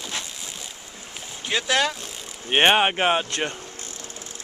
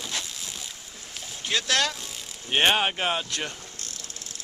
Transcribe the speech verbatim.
Get that? Yeah, I got you.